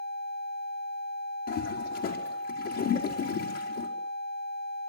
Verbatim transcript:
(no speech)